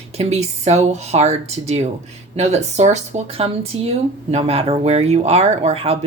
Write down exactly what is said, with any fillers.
can be so hard to do. Know that Source will come to you no matter where you are or how